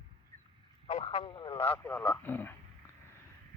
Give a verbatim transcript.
Alhamdulillah, alhamdulillah.